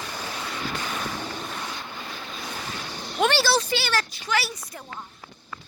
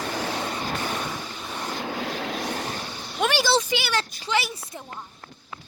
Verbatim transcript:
Let me go see if the train's still on.